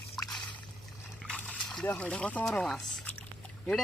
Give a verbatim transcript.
দেখো এটা কত বড় মাছ। এটা